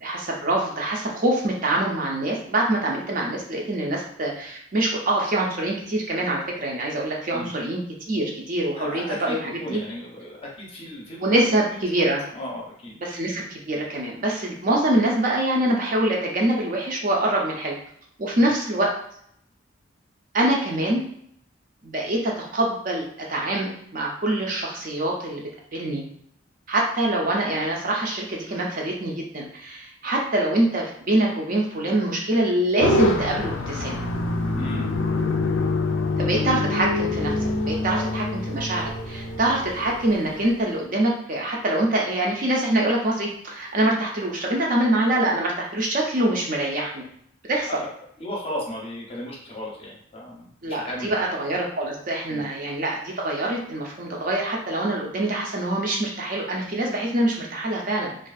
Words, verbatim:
حاسة برفض، حاسة بخوف من التعامل مع الناس، بعد ما اتعاملت مع الناس لقيت إن الناس مش ك آه في عنصريين كتير كمان على فكرة، يعني عايزة أقول لك في إمم. عنصريين كتير، كتير وحرية أ الرأي أكيد والحاجات موجود، دي يعني أكيد في ال في ونسب القطاعات دي كبيرة، آه، آه أكيد. بس نسب كبيرة كمان، بس معظم الناس بقى يعني أنا باحاول أتجنب الوِحِش وأقرّب من الحلو، وفي نفس الوقت أنا كمان بقيت أتقبّل أتعامل مع كل الشخصيات اللي بتقابلني، حتى لو أنا يعني أنا الصراحة الشركة دي كمان فادتني جدًا، حتى لو أنت ف بينك وبين فلان مشكلة لازم تقابله بابتسامة. إمم. فبقيت تعرف تتحكم في نفسك، بقيت تعرف تتحكم في مشاعرك، تعرف تتحكم إنك أنت اللي قدّامك حتى لو أنت يعني في ناس إحنا يقول لك مصري أنا ما ارتحتلوش، طَب أنت اتعامل معاه لا، لأ أنا ما ارتحتلوش شكله مش مريحني، بتحصل. آآ اللي هو خلاص ما بيكلموش خالص يعني، فمش لأ دي هتعمل بقى معاه. اتغيّرت خالص، إمم. إحنا يعني لأ دي اتغيّرت، المفهوم ده اتغيّر، حتى لو أنا اللي قدّامي ده حاسة إن هو مش مرتاحة له، أنا في ناس باحس إن أنا مش مرتاحة لها فعلًا.